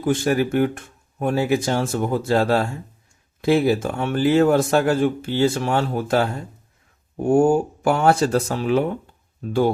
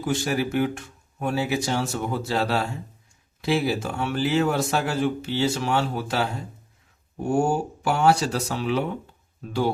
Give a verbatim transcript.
Question repeat होने के chance बहुत ज़्यादा है। ठीक है, तो अम्लीय वर्षा का जो पीएच मान होता है वो पाँच दशमलव दो